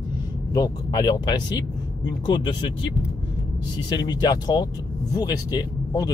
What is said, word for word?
Donc, allez, en principe, une côte de ce type, si c'est limité à trente, vous restez en